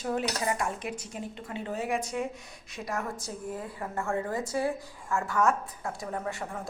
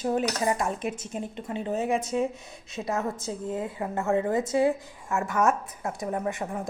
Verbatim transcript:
ঝোল। এছাড়া কালকের চিকেন একটুখানি রয়ে গেছে, সেটা হচ্ছে গিয়ে রান্নাঘরে রয়েছে। আর ভাত, রাত্রেবেলা আমরা সাধারণত